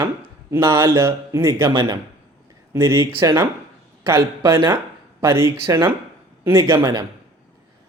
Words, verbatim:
നാല് നിഗമനം. നിരീക്ഷണം, കൽപ്പന, പരീക്ഷണം, നിഗമനം.